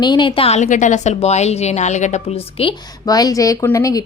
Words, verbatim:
నేనైతే ఆలుగడ్డలు అసలు బాయిల్ చేయను, ఆలుగడ్డ పులుసుకి బాయిల్ చేయకుండానే